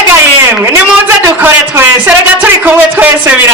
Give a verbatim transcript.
Nimuze dukore twese, reka turi kumwe twese.